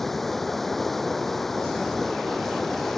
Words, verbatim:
(no speech)